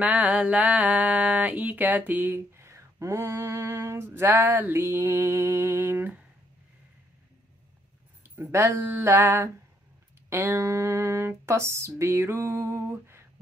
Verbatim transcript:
malaikati munzalin. Bella in tasbiru